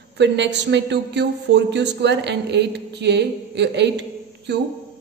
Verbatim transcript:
फिर नेक्स्ट में to Q, four Q square and eight के एट क्यू